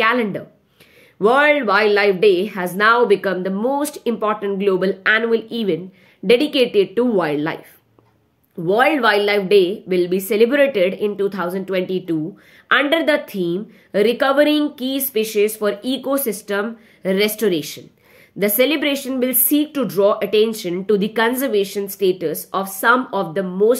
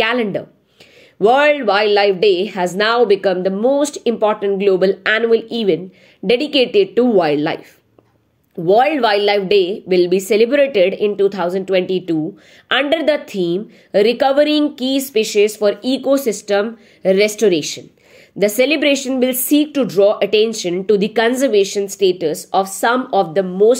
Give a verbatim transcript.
calendar. World Wildlife Day has now become the most important global annual event dedicated to wildlife. World Wildlife Day will be celebrated in two thousand twenty-two under the theme Recovering Key Species for Ecosystem Restoration. The celebration will seek to draw attention to the conservation status of some of the most